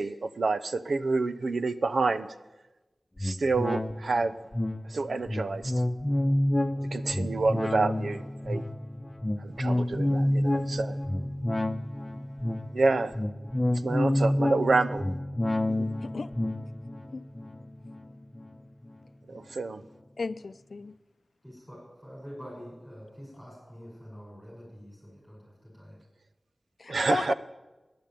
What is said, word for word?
of life. So people who, who you leave behind still have, still energized to continue on without you. They have trouble doing that, you know, so yeah, it's my answer, my little ramble. Little film. Interesting. Please, for, for everybody, uh, please ask me if I know a remedy so you don't have to die.